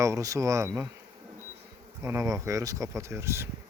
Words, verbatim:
Yavrusu var mı? Ona bakıyoruz, kapatıyoruz.